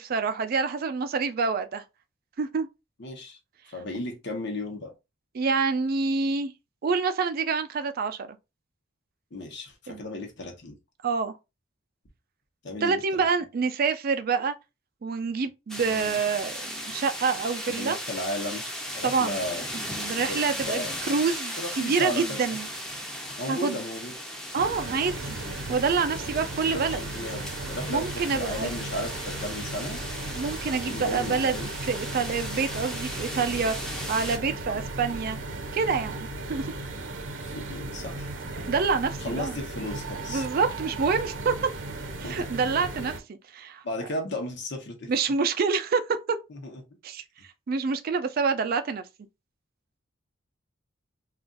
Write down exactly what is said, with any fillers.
بصراحة، دي على حسب المصاريف بقى وقتها. ماشي، فباقي لِك كام مليون بقى؟ يعني قُل مثلًا دي كمان خدت عشرة. ماشي، فكده باقي لِك تلاتين. آه. تعملي إيه تلاتين بقى بالتلاتين؟ نسافر بقى ونجيب شقة أو فيلا. نلِف العالم، طبعًا، رحلة رحلة هتبقى cruise كبيرة جدًا. هاخد موجودة، موجودة. آه، عادي وأدلّع نفسي بقى في كل بلد. ممكن أبقى مش عارف في كام سنة. ممكن أجيب بقى بلد في إيطاليا بيت قصدي في إيطاليا، على بيت في أسبانيا، كده يعني. صح. أدلّع نفسي بقى. خلّصتِ الفلوس خلاص. بالضبط، مش مهم. دلّعت نفسي. بعد كده أبدأ من الصفر تاني. مش مشكلة. مش مشكلة، بس أبقى دلّعت نفسي.